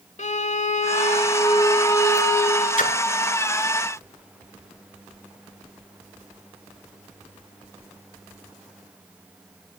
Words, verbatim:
(no speech)